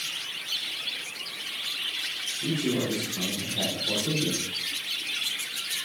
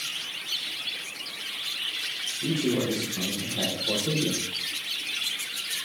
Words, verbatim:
Use your voice to concentrate for something.